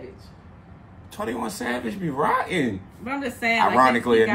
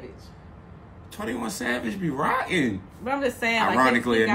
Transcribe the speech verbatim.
twenty-one Savage be rocking. But I'm just saying. Ironically like,